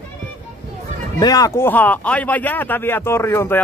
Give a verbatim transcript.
Mea kuhaa, aivan jäätäviä torjuntoja.